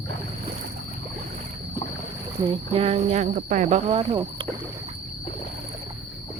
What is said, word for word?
นี่ย่างย่างกับไปบักรอดโถ